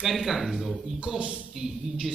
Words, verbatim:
caricando i costi di gestione